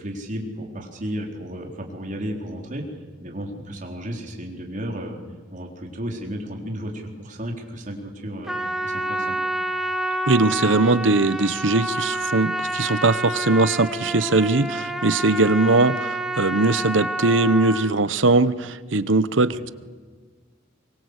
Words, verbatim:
flexible pour partir, pour, euh, enfin, pour y aller, pour rentrer. Mais bon, on peut s'arranger si c'est une demi-heure, euh, on rentre plus tôt et c'est mieux de prendre une voiture pour cinq que cinq voitures euh, pour cinq personnes. Oui, donc c'est vraiment des, des sujets qui se font, qui sont pas forcément simplifier sa vie, mais c'est également euh, mieux s'adapter, mieux vivre ensemble. Et donc toi, tu